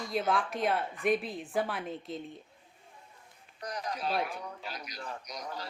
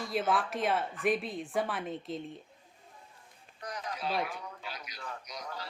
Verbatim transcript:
ये वाक़या ज़ेबी ज़माने के लिए।